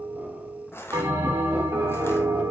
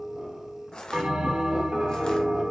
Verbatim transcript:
(no speech)